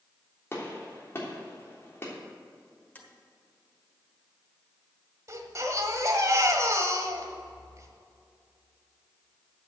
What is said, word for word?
(no speech)